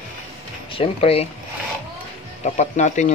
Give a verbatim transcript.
Siyempre, tapat natin yung